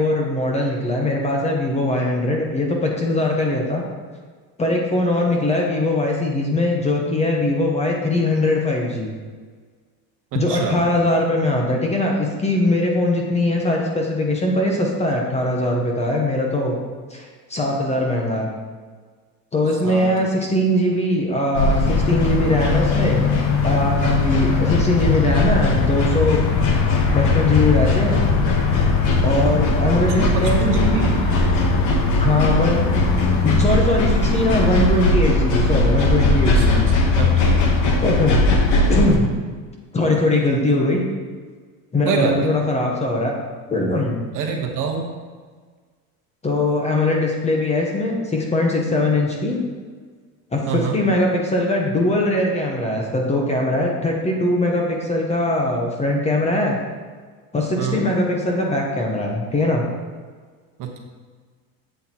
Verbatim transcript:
और मॉडल निकला है, मेरे पास है वीवो वाई हंड्रेड। ये तो पच्चीस हज़ार का लिया था, पर एक फ़ोन और निकला है वीवो वाई सीरीज़ में जो कि है Vivo Y three hundred five G, जो अट्ठारह हज़ार रुपये में आता है। ठीक है ना, इसकी मेरे फ़ोन जितनी है सारी स्पेसिफिकेशन, पर ये सस्ता है, अट्ठारह हज़ार रुपये का है। मेरा तो सात हज़ार महंगा है। तो इसमें है sixteen G B sixteen G B RAM है, इसमें सिक्सटीन जी बी रैम है, दो सौ पचपन जी बी रहते हैं और हाँ वन सॉरी सॉरी सिक्सटीन है one twenty eight G B sorry one twenty eight G B sorry थोड़ी गलती हो गई, मेरा थोड़ा ख़राब सा हो रहा है। अरे बताओ। तो एमोलेड डिस्प्ले भी है इसमें six point six seven inch की, अब फिफ्टी मेगापिक्सल का डुअल रेयर कैमरा है इसका, दो कैमरा है, थर्टी टू मेगापिक्सल का फ्रंट कैमरा है और सिक्सटी मेगापिक्सल का बैक कैमरा है। ठीक है ना।